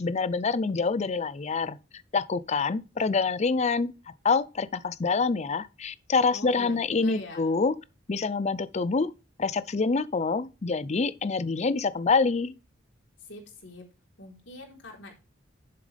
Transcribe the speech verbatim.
Benar-benar menjauh dari layar. Lakukan peregangan ringan atau tarik nafas dalam ya. Cara Oh iya sederhana juga ini ya. tuh bisa membantu tubuh reset sejenak loh. Jadi energinya bisa kembali. Sip, sip. Mungkin karena